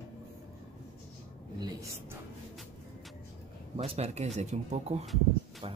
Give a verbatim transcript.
Listo. Voy a esperar que se seque un poco para